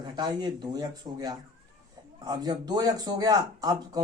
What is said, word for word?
घटाइए, दो एक्स हो गया। अब जब दो एक्स हो गया, अब